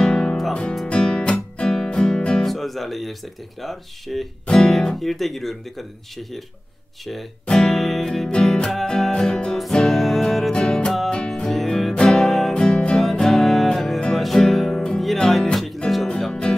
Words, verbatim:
Tamam. Sözlerle gelirsek tekrar. Şehir. Hir'de giriyorum. Dikkat edin. Şehir. Şehir biner bu sırtıma, birden döner başım. Yine aynı şekilde çalacağım.